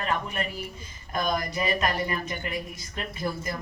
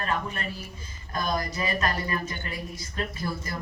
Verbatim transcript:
राहुल आणि जयंत आलेले आमच्याकडे ही स्क्रिप्ट घेऊन.